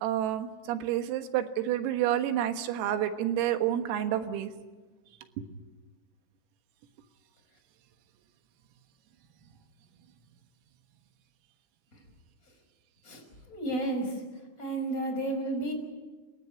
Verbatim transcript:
uh, some places, but it will be really nice to have it in their own kind of ways. Yes, and uh, they will be